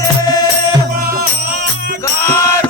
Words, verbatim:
गार